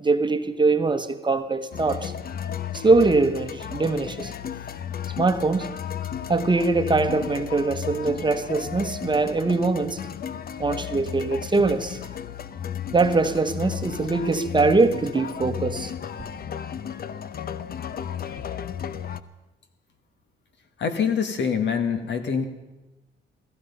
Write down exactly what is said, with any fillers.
the ability to immerse in complex thoughts slowly diminish- diminishes. Smartphones have created a kind of mental restless- restlessness where every moment wants to be filled with stimulus. That restlessness is the biggest barrier to deep focus. I feel the same, and I think